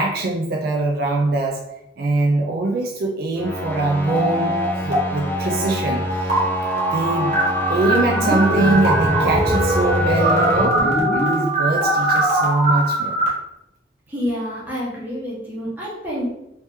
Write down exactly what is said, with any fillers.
actions that are around us, and always to aim for our goal with precision. They aim at something and they catch it so well, you know, and these birds teach us so much more. Yeah, I agree with you. And pen